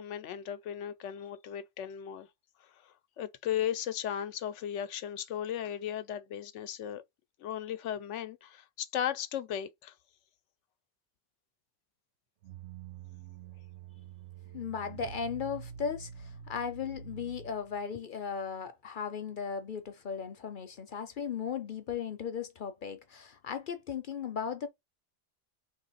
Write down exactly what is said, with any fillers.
women entrepreneur can motivate ten more. It creates a chance of reaction. Slowly, idea that business uh, only for men starts to break. But the end of this, I will be uh, very uh, having the beautiful informations as we move deeper into this topic. I keep thinking about the